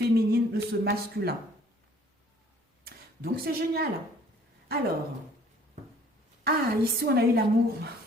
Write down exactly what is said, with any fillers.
féminine de ce masculin. Donc c'est génial. Alors, ah, ici on a eu l'amour.